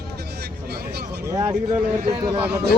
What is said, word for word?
ఏ అడిగిన